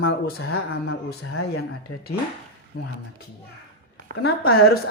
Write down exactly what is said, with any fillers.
amal usaha-amal usaha yang ada di Muhammadiyah. Kenapa harus